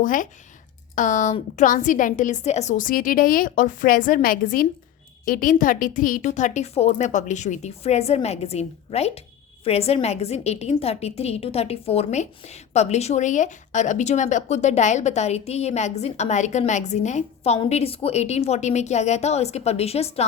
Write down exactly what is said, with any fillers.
वो है ट्रांसीडेंटलिस्ट से एसोसिएटेड है ये, और Fraser magazine eighteen thirty three to thirty four में पब्लिश हुई थी। Fraser magazine, right, Fraser magazine eighteen thirty three to thirty four में पब्लिश हो रही है। और अभी जो मैं आपको द डायल बता रही थी, ये मैगजीन अमेरिकन मैगजीन है। फाउंडेड इसको एटीन फोर्टी में किया गया था और इसके पब्लिशर्स